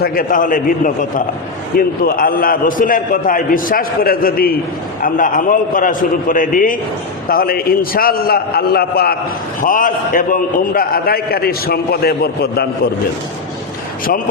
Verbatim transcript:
থাকে তাহলে ভিন্ন কথা, কিন্তু আল্লাহ রসুলের কথায় বিশ্বাস করে যদি আমরা আমল করা শুরু করে দিই তাহলে ইনশাআল্লাহ আল্লাহ পাক হজ এবং উমরা আদায়কারীর সম্পদে বরকত দান করবেন।